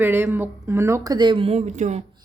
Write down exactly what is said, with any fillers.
ਵੇਲੇ ਮਨੁੱਖ ਦੇ ਮੂੰਹ ਵਿੱਚੋਂ